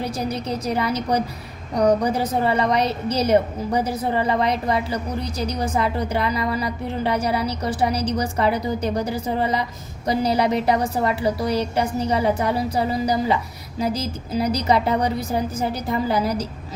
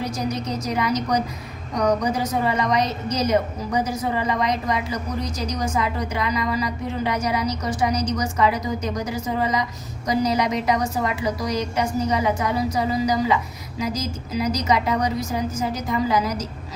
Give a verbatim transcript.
चंद्रिकेचे राणीपद भद्रसरोवराला वाईट गेलं. भद्रसरोवराला वाईट वाटलं. पूर्वीचे दिवस आठवत रानावनात फिरून राजा राणी कष्टाने दिवस काढत होते. भद्रसरोवराला कन्येला भेटावंसं वाटलं. तो एकटाच निघाला. चालून चालून दमला. नदी नदी काठावर विश्रांतीसाठी थांबला. नदी